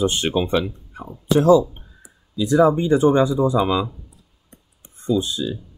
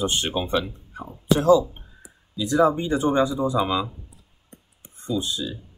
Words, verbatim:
说十公分。好，最后你知道 b 的坐标是多少吗？负十。